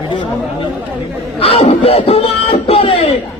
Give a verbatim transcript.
আজকে তোমার করে